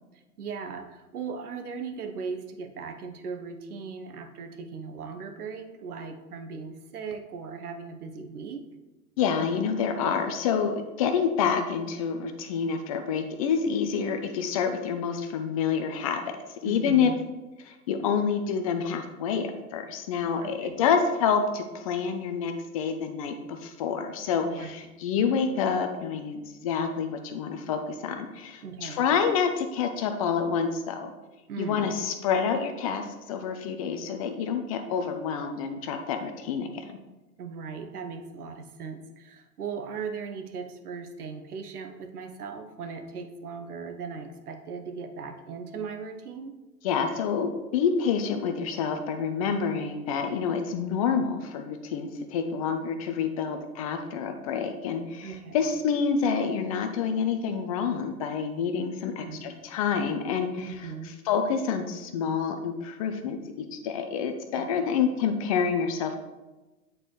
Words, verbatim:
Yeah. Well, are there any good ways to get back into a routine after taking a longer break, like from being sick or having a busy week? Yeah, you know, there are. So getting back into a routine after a break is easier if you start with your most familiar habits, even if Hmm. you only do them halfway at first. Now, it Okay. does help to plan your next day the night before. So Right. you wake up knowing exactly what you want to focus on. Okay. Try not to catch up all at once, though. You want to Mm. spread out your tasks over a few days so that you don't get overwhelmed and drop that routine again. Right. That makes a lot of sense. Well, are there any tips for staying patient with myself when it takes longer than I expected to get back into my routine? Yeah, so be patient with yourself by remembering that, you know, it's normal for routines to take longer to rebuild after a break. And Okay. this means that you're not doing anything wrong by needing some extra time and Mm-hmm. focus on small improvements each day. It's better than comparing yourself